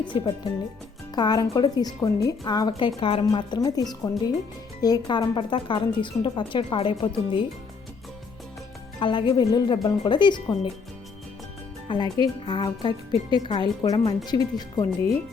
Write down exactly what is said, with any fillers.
Mixie పట్టండి. కారం కూడా తీసుకోండి, ఆవకాయ కారం మాత్రమే తీసుకోండి. ఏ కారం పడితే ఆ కారం తీసుకుంటే పచ్చడి పాడైపోతుంది. అలాగే వెల్లుల్లి రెబ్బలను కూడా తీసుకోండి. అలాగే ఆవకాయకి పెట్టే కాయలు కూడా మంచివి తీసుకోండి.